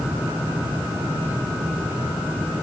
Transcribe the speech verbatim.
(no speech)